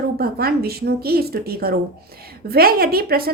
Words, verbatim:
भगवान विष्णु की स्तुति करो। वह यदि प्रसन्न